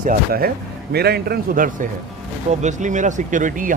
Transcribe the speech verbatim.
से आता है, मेरा एंट्रेंस उधर से है, तो ऑब्वियसली मेरा सिक्योरिटी